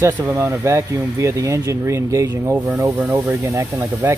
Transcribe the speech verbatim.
excessive amount of vacuum via the engine re-engaging over and over and over again, acting like a vacuum.